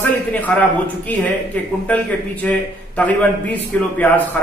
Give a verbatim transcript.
फसल इतनी खराब हो चुकी है कि कुंटल के पीछे तकरीबन बीस किलो प्याज खराब